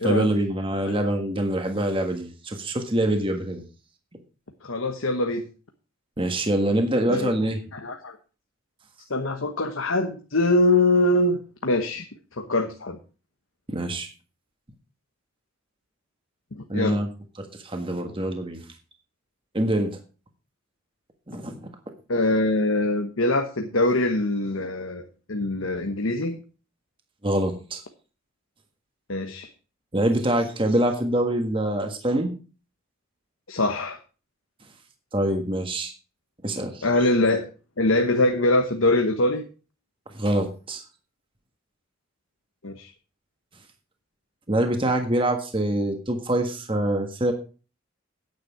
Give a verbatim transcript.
ايه طب يلا رايك؟ بينا، لعبة جامدة بحبها اللعبة دي. شفت شفت ليها فيديو قبل كده. خلاص يلا بينا. ماشي يلا نبدأ دلوقتي ولا ايه؟ استنى افكر في حد. ماشي فكرت في حد. ماشي. يلا. انا فكرت في حد برضه، يلا بينا. ابدأ انت. أه بيلعب في الدوري ال- الانجليزي. غلط. ماشي. اللعيب بتاعك بيلعب في الدوري الاسباني. صح. طيب ماشي، اسأل. هل اللع- اللعيب بتاعك بيلعب في الدوري الايطالي؟ غلط. ماشي. اللعيب بتاعك بيلعب في توب فايف آه، فرق.